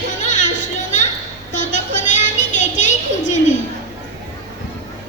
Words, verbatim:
এখনো আসলো না, ততক্ষণে আমি নেটেই খুঁজে নিই।